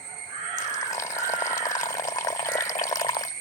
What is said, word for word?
(no speech)